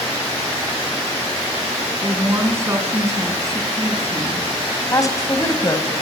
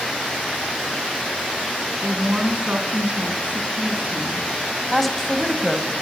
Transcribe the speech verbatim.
A warm, soft and security. Ask for Whitaker.